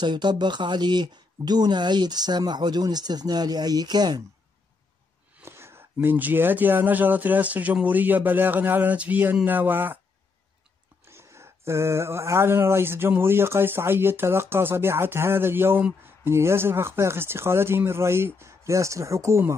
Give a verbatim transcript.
سيطبق عليه دون أي تسامح ودون استثناء لأي كان. من جهتها نشرت رئاسة الجمهورية بلاغا أعلنت فيه أن و... أعلن رئيس الجمهورية قيس سعيد تلقى صبيحة هذا اليوم من إلياس الفخفاخ استقالته من رئاسة الحكومة.